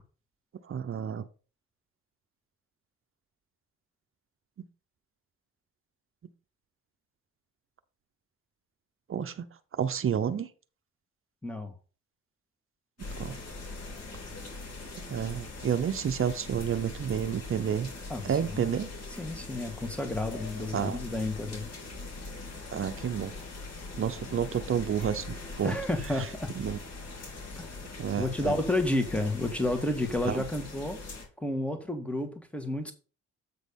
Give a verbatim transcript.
Uh, poxa, Alcione? Não. É, eu nem sei se Alcione é muito bem M P B. Ah, é M P B? Sim, sim, é consagrado no dos ah. vídeos da M P B. Ah, que bom. Nossa, não tô tão burro assim. é, Vou te dar outra dica. Vou te dar outra dica. Ela ah. já cantou com outro grupo que fez muitos